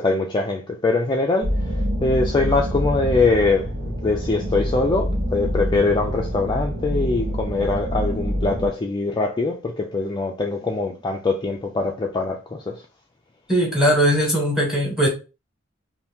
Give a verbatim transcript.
hay mucha gente, pero en general eh, soy más como de, de si estoy solo, eh, prefiero ir a un restaurante y comer a- algún plato así rápido, porque pues no tengo como tanto tiempo para preparar cosas. Sí, claro, ese es un pequeño, pues